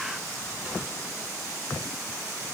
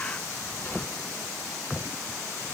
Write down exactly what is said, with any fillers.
(no speech)